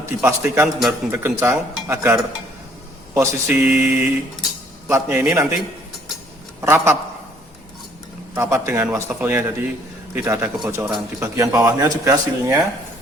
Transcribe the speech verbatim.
dipastikan benar-benar kencang agar posisi platnya ini nanti rapat rapat dengan wastafelnya, jadi tidak ada kebocoran. Di bagian bawahnya juga silnya